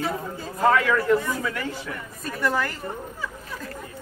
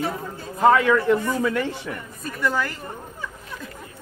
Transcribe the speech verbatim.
higher illumination. Seek the light.